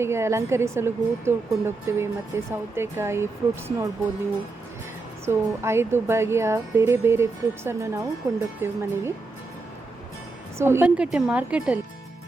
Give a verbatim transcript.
ಹೀಗೆ ಅಲಂಕರಿಸಲು ಹೂ ತೊಗೊಂಡು ಹೋಗ್ತೀವಿ. ಮತ್ತು ಸೌತೆಕಾಯಿ ಫ್ರೂಟ್ಸ್ ನೋಡ್ಬೋದು ನೀವು. ಸೊ ಐದು ಬಗೆಯ ಬೇರೆ ಬೇರೆ ಫ್ರೂಟ್ಸನ್ನು ನಾವು ಕೊಂಡೋಗ್ತೀವಿ ಮನೆಗೆ. ಸೊ ಹಂಪನಕಟ್ಟೆ ಮಾರ್ಕೆಟಲ್ಲಿ